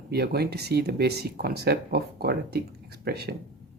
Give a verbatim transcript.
we are going to see the basic concept of quadratic expression.